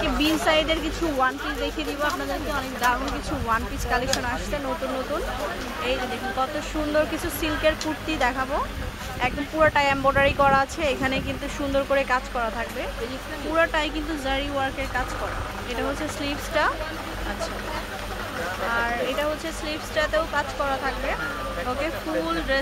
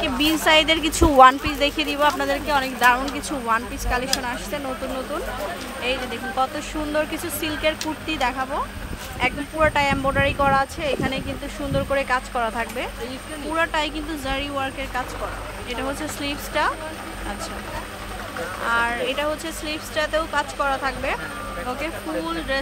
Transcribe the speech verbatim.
বিন সাইজের কিছু one piece দেখিয়ে দিব আপনাদেরকে। অনেক দারুণ কিছু ওয়ান পিস কালেকশন আসছে নতুন নতুন। এই যে দেখুন কত সুন্দর কিছু সিল্কের কুর্তি দেখাবো, একদম পুরোটাই এমব্রয়ডারি করা আছে। এখানে কিন্তু সুন্দর করে কাজ করা থাকবে, পুরোটাই কিন্তু জারি ওয়ার্কের কাজ করা। এটা হচ্ছে স্লিভসটা, আচ্ছা, আর এটা হচ্ছে স্লিভসটাতেও কাজ করা থাকবে। ওকে, ফুল ড্রেস